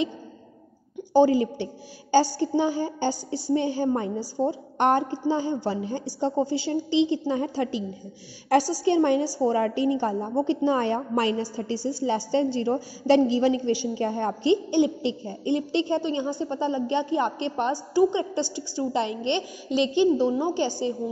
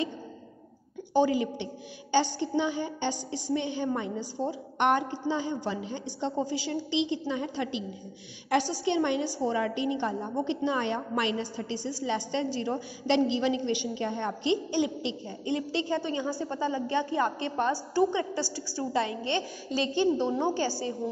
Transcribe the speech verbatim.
और elliptic. S कितना है, एस इसमें है माइनस फोर, आर कितना है वन है, इसका कोफिशिएंट टी कितना है थर्टीन है। S square minus four R T निकाला, वो कितना आया minus thirty six less than zero. Then given equation क्या है आपकी, इलिप्टिक है। इलिप्टिक है तो यहाँ से पता लग गया कि आपके पास टू कैरेक्टरिस्टिक्स रूट आएंगे, लेकिन दोनों कैसे होंगे